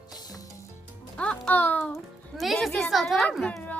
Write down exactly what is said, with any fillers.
Aa. Neyse sesi atalım mı?